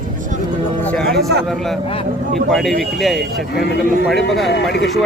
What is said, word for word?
चाळीस हजारला ही पाडी विकली आहे. शेतकरी मित्रांनो पाडी बघा, पाडी कशी